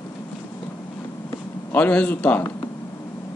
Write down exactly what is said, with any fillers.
Olha o resultado.